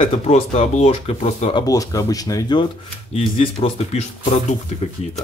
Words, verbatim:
Это просто обложка, просто обложка обычно идет, и здесь просто пишут продукты какие-то.